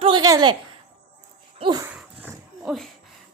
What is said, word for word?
টুকে গেলে উহ